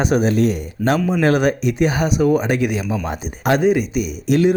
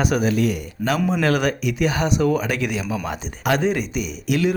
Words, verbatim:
ಇತಿಹಾಸದಲ್ಲಿಯೇ ನಮ್ಮ ನೆಲದ ಇತಿಹಾಸವೂ ಅಡಗಿದೆ ಎಂಬ ಮಾತಿದೆ. ಅದೇ ರೀತಿ ಇಲ್ಲಿ